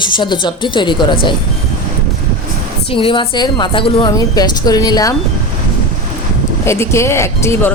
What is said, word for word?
সুস্বাদু চপটি তৈরি করা যায়। চিংড়ি মাছের মাথাগুলো আমি পেস্ট করে নিলাম। এদিকে একটি বড়